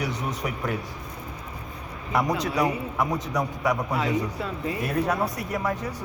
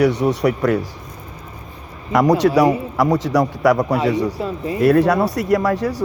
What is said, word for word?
Jesus foi preso. Então, a multidão, aí, a multidão que estava com Jesus, ele já não seguia mais Jesus.